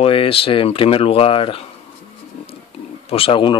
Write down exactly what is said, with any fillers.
Pues en primer lugar, pues algunos